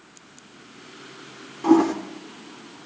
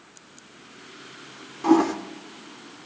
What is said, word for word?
(no speech)